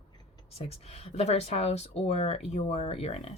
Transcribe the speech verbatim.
six, the first house or your Uranus.